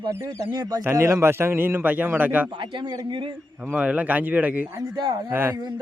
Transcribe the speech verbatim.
பட்டு தண்ணியை பாய்ச்சி தண்ணியெல்லாம் பாய்ச்சிட்டாங்க. நீ இன்னும் பாய்க்காம கிடக்கா? பாய்க்காம கிடங்குது. ஆமாம், எல்லாம் காஞ்சி போய் கிடக்கு. காஞ்சிட்டா